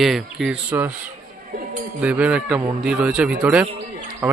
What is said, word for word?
কৃষ্ণ দেবের একটা মন্দির রয়েছে ভিতরে।